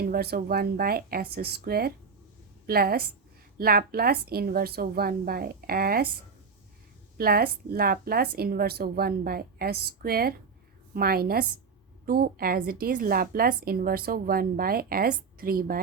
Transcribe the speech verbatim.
inverse of one by s square plus Laplace inverse of one by s plus Laplace inverse of one by s square minus two as it is Laplace inverse of one by s three by